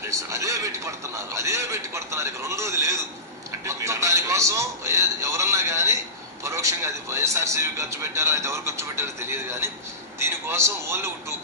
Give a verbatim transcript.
అదే పెట్టి కొడుతున్నారు అదే పెట్టి కొడుతున్నారు ఇక రెండోది లేదు. దానికోసం ఎవరన్నా కానీ పరోక్షంగా అది వైఎస్ఆర్సీపీ ఖర్చు పెట్టారో అయితే ఎవరు ఖర్చు పెట్టారో తెలియదు కానీ దీనికోసం ఓన్లీ టూ